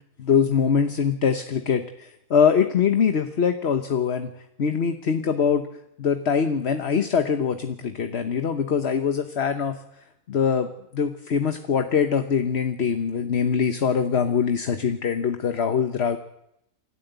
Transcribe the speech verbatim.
those moments in Test cricket. Uh, it made me reflect also and made me think about the time when I started watching cricket. And you know, because I was a fan of the the famous quartet of the Indian team, namely Saurav Ganguly, Sachin Tendulkar, Rahul Dravid,